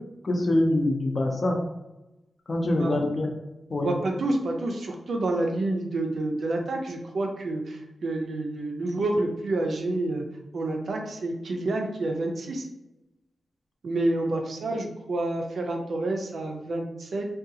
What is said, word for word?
que ceux du, du Barça, quand tu Non. regardes bien. Ouais. Bah, pas tous, pas tous, surtout dans la ligne de, de, de l'attaque. Je crois que le, le, le- le joueur le plus âgé euh, en attaque, c'est Kylian qui a vingt-six. Mais au Barça, je crois Ferran Torres a vingt-sept.